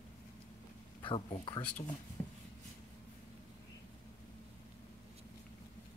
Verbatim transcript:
purple crystal.